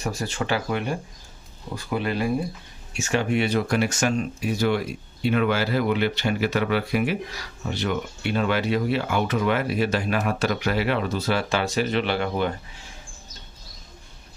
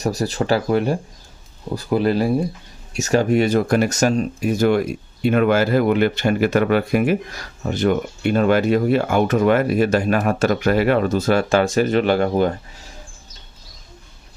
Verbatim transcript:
सबसे छोटा कोयल है उसको ले लेंगे। इसका भी ये जो कनेक्शन, ये जो इनर वायर है वो लेफ्ट हैंड की तरफ रखेंगे और जो इनर वायर ये होगी, आउटर वायर ये दाहिना हाथ तरफ रहेगा और दूसरा तार से जो लगा हुआ है